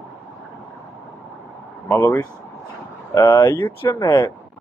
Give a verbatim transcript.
malo više. Uh, juče me